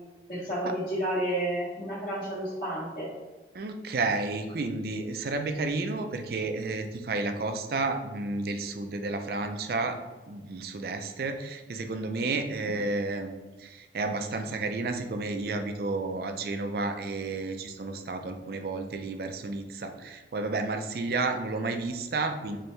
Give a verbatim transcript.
Pensavo di girare una Francia ruspante. Ok, quindi sarebbe carino perché eh, ti fai la costa mh, del sud della Francia, il sud-est, che secondo me eh, è abbastanza carina, siccome io abito a Genova e ci sono stato alcune volte lì verso Nizza. Poi vabbè, Marsiglia non l'ho mai vista, quindi